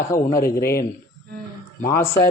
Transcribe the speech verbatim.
உணர்கிறேன். மாசற்ற